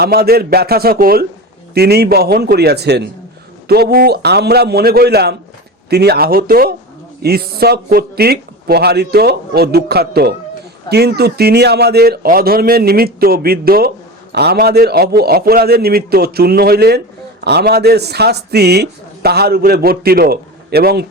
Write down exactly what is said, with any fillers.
আমাদের ব্যথা সকল তিনি বহন করিয়াছেন। তবু আমরা মনে করিলাম তিনি আহত, ঈশ্বর কর্তৃক প্রহারিত ও দুঃখার্ত। কিন্তু তিনি আমাদের অধর্মের নিমিত্ত বিদ্ধ, আমাদের অপরাধের নিমিত্ত চূর্ণ হইলেন। আমাদের শাস্তি তাহার উপরে বর্তিল এবং